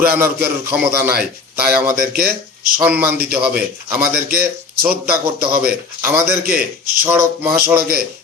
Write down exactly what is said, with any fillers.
পুরানোর ক্ষমতা নাই, তাই আমাদেরকে সম্মান দিতে হবে, আমাদেরকে শ্রদ্ধা করতে হবে, আমাদেরকে সড়ক মহাসড়কে